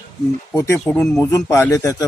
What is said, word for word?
पोते फोडून मोजून पाहिले, त्याचं